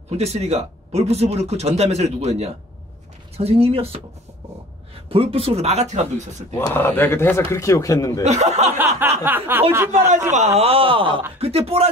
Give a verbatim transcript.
분데스리가 볼프스부르크 전담 해설이 누구였냐? 선생님이었어. 어. 볼프스부르크 마가테 감독이 있었을 때. 와, 내가 그때 해설 그렇게 욕했는데. 거짓말하지 마. 그때 뽀라